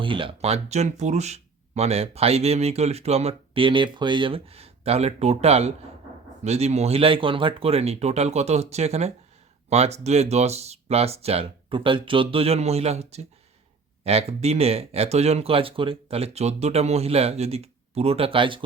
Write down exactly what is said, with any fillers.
মহিলা, পাঁচজন পুরুষ, মানে ফাইভ এম ইকুয়ালস টু আমার টেন এফ হয়ে যাবে। তাহলে টোটাল যদি মহিলায় কনভার্ট করে নিই, টোটাল কত হচ্ছে এখানে, পাঁচ দুয়ে দশ প্লাস চার, টোটাল চোদ্দো জন মহিলা হচ্ছে একদিনে এতজন কাজ করে। তাহলে চোদ্দোটা মহিলা যদি পুরোটা কাজ